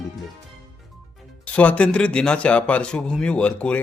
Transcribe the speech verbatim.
स्वातंत्र्य दिनाच्या पार्श्वभूमीवर कोरे